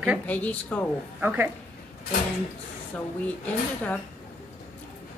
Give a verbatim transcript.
okay. in Peggy's Cove. Okay. And so we ended up